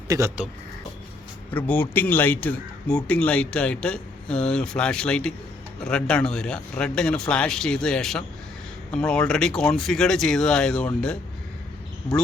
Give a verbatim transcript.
ഇട്ട് കത്തും. ഒരു ബൂട്ടിംഗ് ലൈറ്റ് ബൂട്ടിംഗ് ലൈറ്റായിട്ട് ഫ്ലാഷ് ലൈറ്റ് റെഡാണ് വരിക. റെഡ് ഇങ്ങനെ ഫ്ലാഷ് ചെയ്ത ശേഷം നമ്മൾ ഓൾറെഡി കോൺഫിഗർഡ് ചെയ്തതായതുകൊണ്ട്